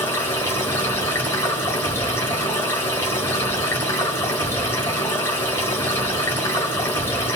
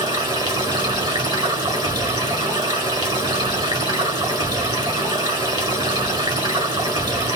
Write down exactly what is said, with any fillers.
(no speech)